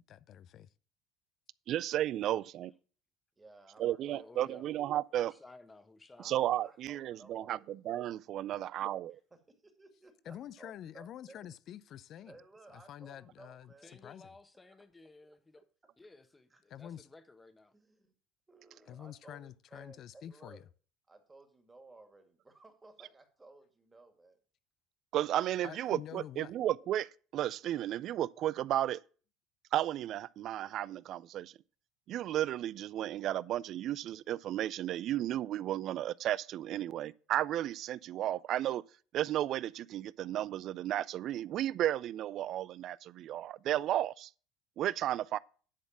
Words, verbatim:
that better faith? Just say no, Saint. Yeah, so we don't, so that we don't have to. So our ears don't have to burn for another hour. Everyone's trying to. Everyone's trying to speak for Saint. Hey, look, I find I that uh, surprising. Saint again. You know, yeah, it's a, everyone's that's his record right now. Everyone's trying to trying to speak for you. I told you no already, bro. Like I told you no, man. Because I mean, if you were quick, if you were quick, look, Stephen, if you were quick about it, I wouldn't even mind having a conversation. You literally just went and got a bunch of useless information that you knew we weren't going to attach to anyway. I really sent you off. I know there's no way that you can get the numbers of the Nazarene. We barely know what all the Nazarene are. They're lost. We're trying to find.